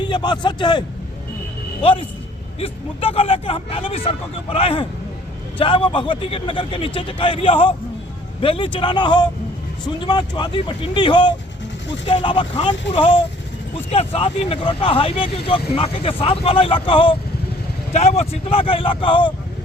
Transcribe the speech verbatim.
ये बात सच है और इस इस मुद्दे को लेकर हम पहले भी सड़कों के ऊपर आए हैं, चाहे वो भगवती के नगर के नीचे का एरिया हो, बेली चिराना हो, सुंजमा चौधरी बटिंडी हो, उसके अलावा खानपुर हो, उसके साथ ही नगरोटा हाईवे के जो नाके के साथ वाला इलाका हो, चाहे वो शीतला का इलाका हो,